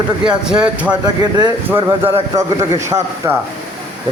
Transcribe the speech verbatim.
talkie আছে ছয়টা কেটে সুপারভাইজার একটা টকি টকি সাতটা